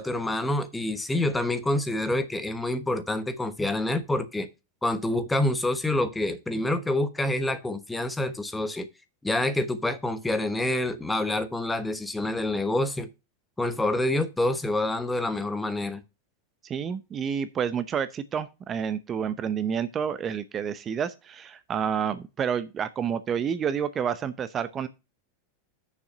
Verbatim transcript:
tu hermano y sí, yo también considero de que es muy importante confiar en él porque cuando tú buscas un socio, lo que primero que buscas es la confianza de tu socio, ya de que tú puedes confiar en él, hablar con las decisiones del negocio. Con el favor de Dios, todo se va dando de la mejor manera. Sí, y pues mucho éxito en tu emprendimiento, el que decidas. Ah, pero a como te oí, yo digo que vas a empezar con